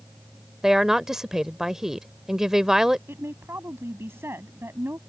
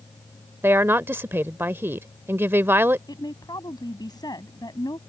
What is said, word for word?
They are not dissipated by heat, and give a violet. It may probably be said that no